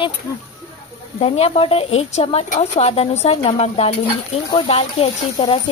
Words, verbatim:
धनिया पाउडर एक चम्मच और स्वाद अनुसार नमक डालूंगी। इनको डाल के अच्छी तरह से